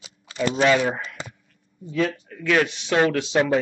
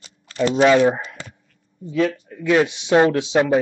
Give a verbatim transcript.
I'd rather get get it sold to somebody